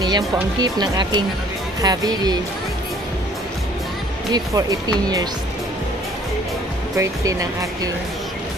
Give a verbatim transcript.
Yan po ang gift ng aking habibi. Gift for eighteen years. Birthday ng aking